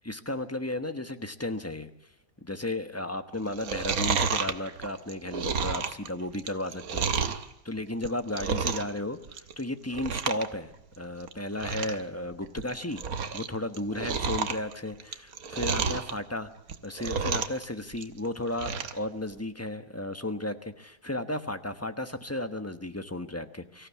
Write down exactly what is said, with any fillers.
इसका मतलब ये है ना, जैसे डिस्टेंस है ये, जैसे आपने माना देहरादून से केदारनाथ का आपने एक हेलीकॉप्टर आप सीधा वो भी करवा सकते हो, तो लेकिन जब आप गाड़ी से जा रहे हो तो ये तीन स्टॉप है। पहला है गुप्तकाशी, वो थोड़ा दूर है सोनप्रयाग से, फिर आता है फाटा, फिर आता है सिरसी, वो थोड़ा और नज़दीक है सोनप्रयाग के, फिर आता है फाटा, फाटा सबसे ज़्यादा नज़दीक है सोनप्रयाग के।